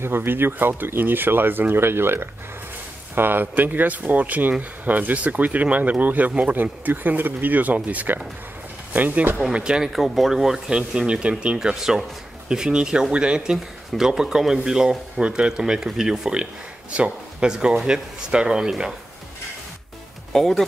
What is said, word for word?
I have a video how to initialize a new regulator. Uh, thank you guys for watching. Uh, just a quick reminder, we will have more than two hundred videos on this car. Anything from mechanical, bodywork, anything you can think of. So if you need help with anything, drop a comment below, we'll try to make a video for you. So let's go ahead, start running now. All the